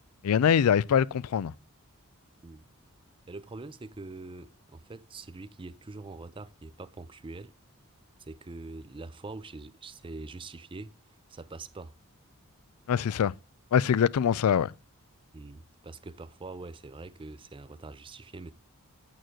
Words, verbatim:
Et il y en a, ils n'arrivent pas à le comprendre. Hmm. Et le problème, c'est que, en fait, celui qui est toujours en retard, qui n'est pas ponctuel, c'est que la fois où c'est c'est justifié, ça passe pas. Ah, c'est ça. Ouais, c'est exactement ça, ouais. Hmm. Parce que parfois, ouais, c'est vrai que c'est un retard justifié, mais